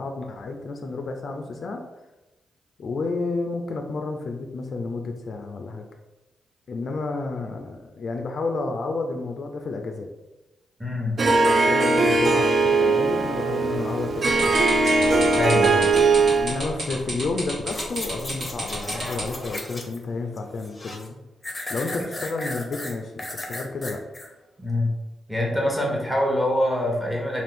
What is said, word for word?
أقعد مع عيلتي مثلا ربع ساعة نص ساعة، وممكن أتمرن في البيت مثلا لمدة ساعة ولا حاجة. إنما يعني بحاول أعوض الموضوع ده في الأجازات، امم يوم الجمعة أو كده في الأجازة بحاول إن أنا أعوض كده في الأجازة. ايوه. إنما في, في اليوم ذات نفسه أظن صعب، يعني صعب عليك لو قلت لك إن أنت هينفع تعمل كده. لو أنت بتشتغل من البيت ماشي، بس غير كده لأ. امم يعني انت مثلا بتحاول اللي هو في ايام